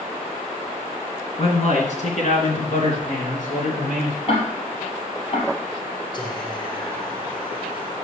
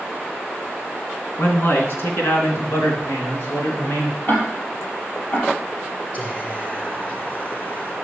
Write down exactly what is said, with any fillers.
When light, take it out into buttered pans, let it remain